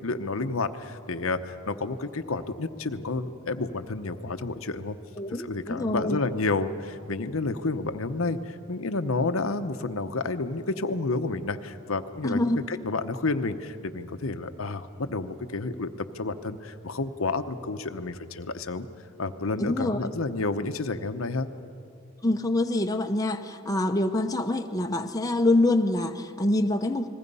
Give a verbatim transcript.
luyện nó linh hoạt để, ờ, nó có một cái kết quả tốt nhất chứ đừng có ép buộc bản thân nhiều quá trong mọi chuyện, đúng không? Thực Đúng, sự thì cảm đúng ơn bạn rất rồi. là nhiều về những cái lời khuyên của bạn ngày hôm nay. Mình nghĩ là nó đã một phần nào gãi đúng những cái chỗ ngứa của mình này, và cũng như là những cái cách mà bạn đã khuyên mình để mình có thể là, à, bắt đầu một cái kế hoạch luyện tập cho bản thân mà không quá áp lực câu chuyện là mình phải trở lại sớm. À, một lần nữa Đúng cảm ơn rồi. bạn rất là nhiều với những chia sẻ ngày hôm nay ha. Ừm, không có gì đâu bạn nha. À, điều quan trọng ấy là bạn sẽ luôn luôn là, à, nhìn vào cái mục